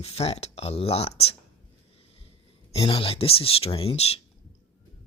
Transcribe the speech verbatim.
fat a lot. And I'm like, this is strange.